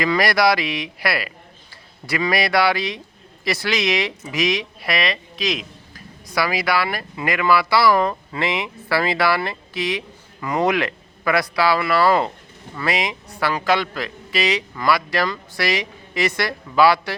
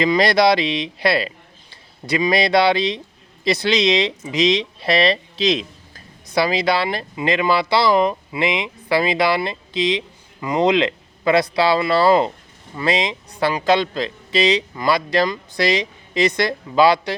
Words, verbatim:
जिम्मेदारी है। जिम्मेदारी इसलिए भी है कि संविधान निर्माताओं ने संविधान की मूल प्रस्तावनाओं में संकल्प के माध्यम से इस बात